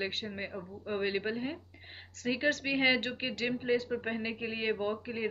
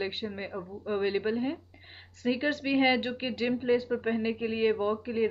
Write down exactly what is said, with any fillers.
Collection में available हैं। Sneakers भी हैं जो कि जिम प्लेस पर पहनने के लिए, वॉक के लिए